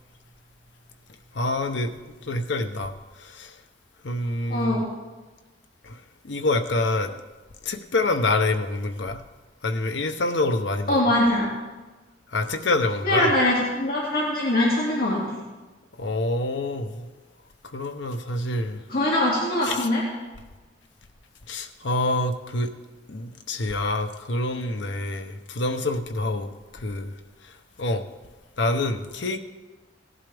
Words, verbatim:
아, 근데 또 헷갈린다. 음, 어, 이거 약간 특별한 날에 먹는 거야? 아니면 일상적으로도 많이 어, 먹어? 맞아. 아, 특별한 날에 먹는 특별한 거야? 날에 정말 사람들이 많이 찾는 것 같아. 오, 그러면 사실, 거의 다 맞춘 것 같은데? 아, 그, 지, 아, 그렇네. 부담스럽기도 하고, 그, 어, 나는 케이크,